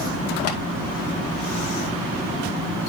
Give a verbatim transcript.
(no speech)